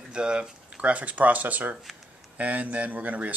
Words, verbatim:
the graphics processor, and then we're going to reassemble.